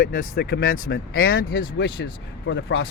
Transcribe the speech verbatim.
witness the commencement and his wishes for the prosperity